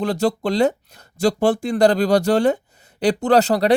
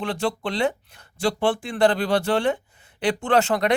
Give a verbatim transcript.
সবগুলো যোগ করলে যোগফল তিন দ্বারা বিভাজ্য হলে এই পুরো সংখ্যাটাই